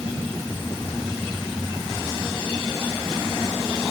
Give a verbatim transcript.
(no speech)